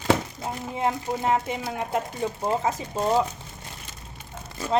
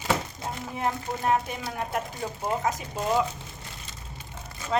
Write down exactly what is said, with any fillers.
Lang yan po natin mga tatlo po kasi po